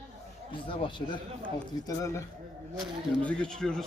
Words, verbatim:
Biz de bahçede aktivitelerle günümüzü geçiriyoruz.